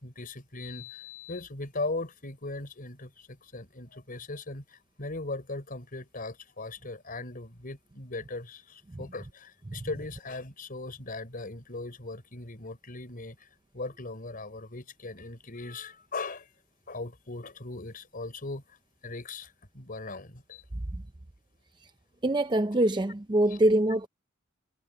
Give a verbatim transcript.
discipline means without frequent intersection interpretation, many workers complete tasks faster and with better focus. Studies have shown that the employees working remotely may work longer hours, which can increase output through its also risks burnout. In a conclusion, both the remote